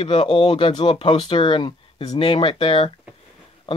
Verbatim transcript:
the old Godzilla poster and his name right there.